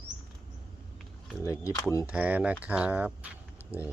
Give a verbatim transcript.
เหล็กญี่ปุ่นแท้นะครับนี่